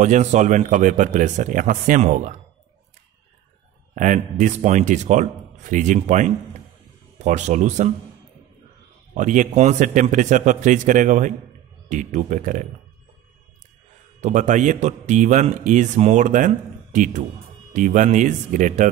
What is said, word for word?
Hydrogen solvent का vapour pressure यहां same होगा and this point is called freezing point for solution. और ये कौन से टेम्परेचर पर फ्रीज करेगा भाई? टी टू पे करेगा। तो बताइए, तो T one is more than T to, T one is greater